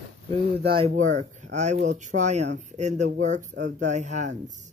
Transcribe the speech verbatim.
Through thy work I will triumph in the works of thy hands.